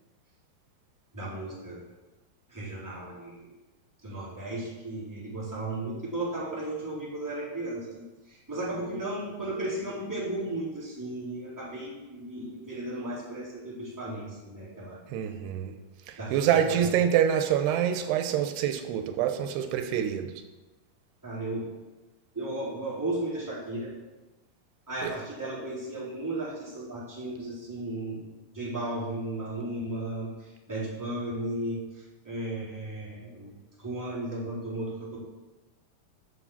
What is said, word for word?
da música regional ali do Nordeste, que ele gostava muito e colocava pra gente ouvir quando eu era criança. Mas acabou que não, quando eu cresci não me pegou muito, assim, e acabei me enveredando mais por essa que eu te falei, assim, né? Aquela... Uhum. E os artistas internacionais, quais são os que você escuta? Quais são os seus preferidos? Cara, eu, eu, eu ouço muito a Shakira. Aí, a partir dela eu conheci alguns artistas latinos, assim, J Balvin, Maluma, Bad Bunny, é, Juanes, é um cantor, um outro cantor